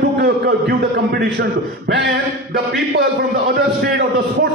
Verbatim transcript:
to give the competition to. When the people from the other state or the sports